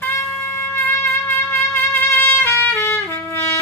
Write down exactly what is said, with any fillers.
(no speech)